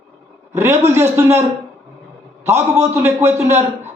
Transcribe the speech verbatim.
రేపులు చేస్తున్నారు, తాగుబోతులు ఎక్కువైతున్నారు,